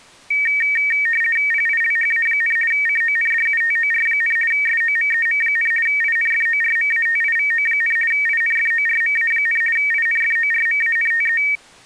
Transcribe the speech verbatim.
(no speech)